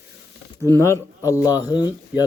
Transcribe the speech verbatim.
Bunlar Allah'ın